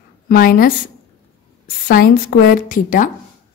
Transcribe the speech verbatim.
minus sine square theta